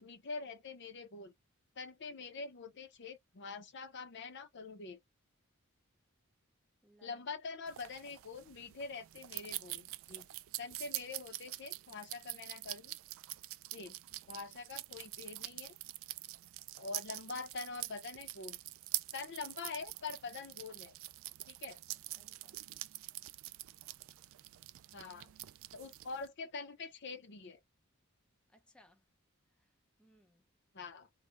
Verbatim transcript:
मीठे रहते मेरे बोल, तन पे मेरे होते छेद, भाषा का मैं ना करूं भेद। लंबा तन और बदन है गोल, मीठे रहते मेरे बोल, तन पे मेरे होते छेद, भाषा का मैं ना करूं भेद। भाषा का कोई भेद नहीं है। और लंबा तन और बदन है गोल, तन लंबा है पर बदन गोल है, ठीक है। हाँ, तो उस और उसके तन पे छेद भी है। अच्छा। हम्म हाँ